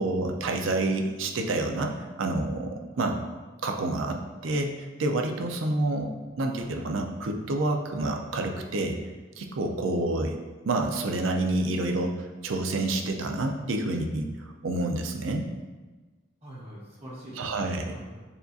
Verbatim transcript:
こう滞在してたような、あの、まあ、過去があって、で、割とその、なんていうのかな、フットワークが軽くて、結構こう、まあ、それなりに色々挑戦してたなっていう風に思うんですね。ははい。